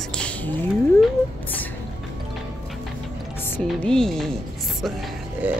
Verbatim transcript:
Cute sleeves.